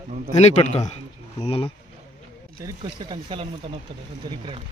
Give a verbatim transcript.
వెనక్కి పెట్టుకో చెరికి వస్తే కంచాలు అనుమతి అనొస్తుంది చెరికి రండి